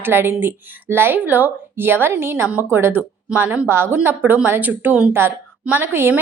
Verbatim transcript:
మాట్లాడింది. లైవ్లో ఎవరిని నమ్మకూడదు. మనం బాగున్నప్పుడు మన చుట్టూ ఉంటారు. మనకు ఏమైనా